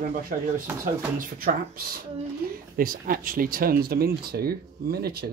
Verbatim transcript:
Remember I showed you there were some tokens for traps? This actually turns them into miniatures.